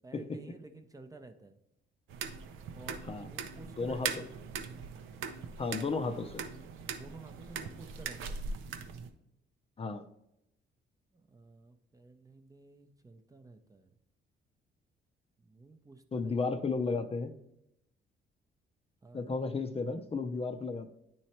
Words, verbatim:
पैर नहीं है लेकिन चलता रहता है। और हाँ, दोनों हाथों हाँ दोनों हाथों से दोनों हाथों से पूछता रहता है। हाँ अ, पैर नहीं है, चलता रहता है, मुंह पूछता तो नहीं। दीवार पे लोग लगाते हैं। मैं हाँ, थोड़ा हिंट्स दे रहा हूँ, इसको लोग दीवार पे लगाते हैं।